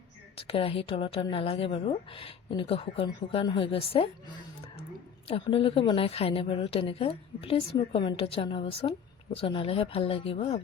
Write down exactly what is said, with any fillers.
কেৰাহীৰ তলত আৰু নালাগে বাৰু, এনেকুৱা শুকান শুকান হৈ গৈছে। আপোনালোকে বনাই খায়নে বাৰু তেনেকৈ? প্লিজ মোৰ কমেণ্টত জনাবচোন, জনালেহে ভাল লাগিব।